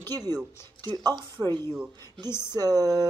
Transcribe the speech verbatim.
give you, to offer you this uh,